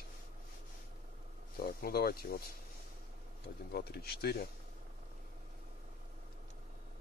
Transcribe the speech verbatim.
Так, ну давайте вот один, два, три, четыре.